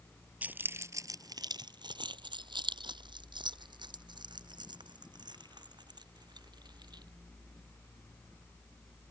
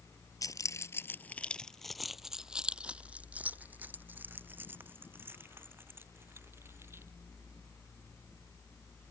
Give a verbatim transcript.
(no speech)